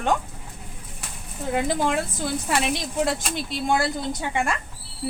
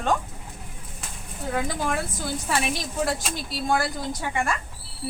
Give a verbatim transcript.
రెండు మోడల్స్ చూపిస్తానండి. ఇప్పుడు వచ్చి మీకు ఈ మోడల్ చూపించా కదా,